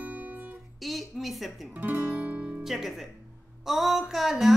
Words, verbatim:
y mi séptimo. Chéquense. Ojalá